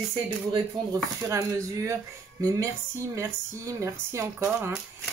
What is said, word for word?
J'essaie de vous répondre au fur et à mesure. Mais merci, merci, merci encore. Hein.